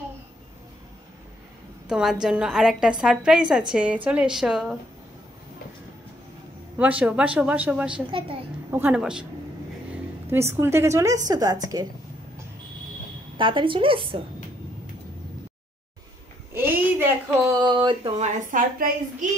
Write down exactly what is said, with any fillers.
তোমার জন্য আর একটা সারপ্রাইজ আছে, চলে এসো। বসো বসো বসো বসো, ওখানে বসো। তুমি স্কুল থেকে চলে এসছো তো আজকে, তাড়াতাড়ি চলে এসছো। এই দেখো তোমার সারপ্রাইজ গিফট।